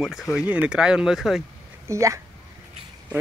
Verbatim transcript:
một khơi như cái on mới khơi, iya.